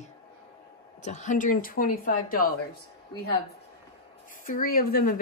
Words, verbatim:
It's one hundred twenty-five dollars. We have three of them available.